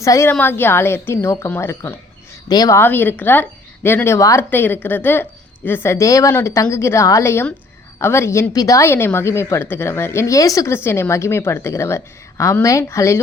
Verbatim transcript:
சரீரமாகிய ஆலயத்தின் நோக்கமாக இருக்கணும். தேவ ஆவி இருக்கிறார், தேவனுடைய வார்த்தை இருக்கிறது. இது ச தேவனுடைய தங்குகிற ஆலயம். அவர் என் பிதா என்னை மகிமைப்படுத்துகிறவர், என் இயேசு கிறிஸ்து என்னை மகிமைப்படுத்துகிறவர். ஆமென். ஹல்லேலூயா.